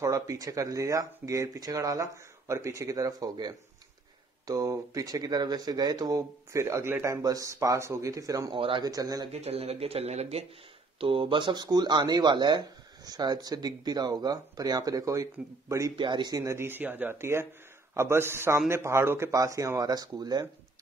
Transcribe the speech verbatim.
थोड़ा पीछे कर लिया, गियर पीछे का डाला और पीछे की तरफ हो गए। तो पीछे की तरफ जैसे गए तो वो फिर अगले टाइम बस पास हो गई थी, फिर हम और आगे चलने लग गए चलने लग गए चलने लग गए। तो बस अब स्कूल आने ही वाला है, शायद से दिख भी रहा होगा, पर यहाँ पे देखो एक बड़ी प्यारी सी नदी सी आ जाती है। अब बस सामने पहाड़ों के पास ही हमारा स्कूल है।